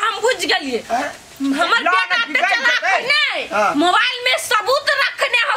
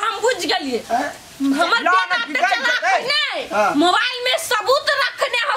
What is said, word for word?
हम बुझ गलिए हमर बेटा के चला नहीं मोबाइल में सबूत रखने हो